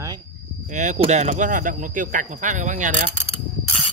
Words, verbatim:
Đấy, cái củ đề nó vẫn hoạt động, nó kêu cạch một phát các bác nghe thấy không?